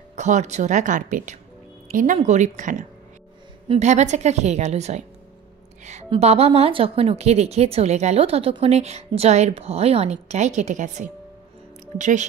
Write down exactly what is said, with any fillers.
খড়চোরা carpet, এর নাম গরিবখানা। ভ্যাবাচাকা খেয়ে গেল জয়। বাবা মা যখন ওকে রেখে চলে গেল ততক্ষণে জয়ের ভয় অনেকটাই কেটে গেছে। ড্রেসিং